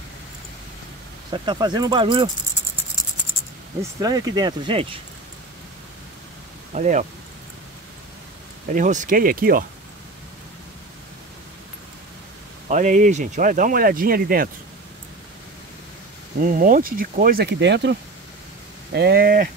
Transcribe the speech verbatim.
Só que tá fazendo um barulho estranho aqui dentro, gente. Olha aí, ó. Ele rosqueia aqui, ó. Olha aí, gente. Olha, dá uma olhadinha ali dentro. Um monte de coisa aqui dentro. É...